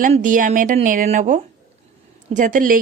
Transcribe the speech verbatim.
দিয়ে আমি এটা নেড়ে নেব যাতে